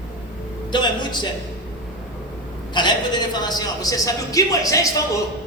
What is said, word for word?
Então é muito sério. Caleb poderia falar assim, ó, você sabe o que Moisés falou,